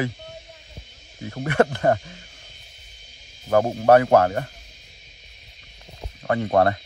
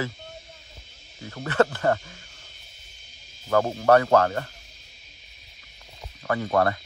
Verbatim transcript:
thì không biết là vào bụng bao nhiêu quả nữa. Bao nhiêu quả này.